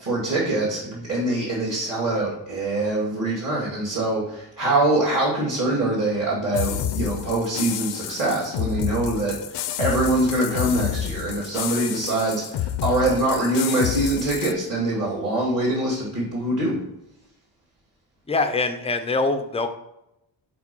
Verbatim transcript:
for tickets, and they and they sell it out every time. And so how how concerned are they about, you know, postseason success when they know that everyone's going to come next year? And if somebody decides, all right, I'm not renewing my season tickets, then they have a long waiting list of people who do. Yeah, and and they'll they'll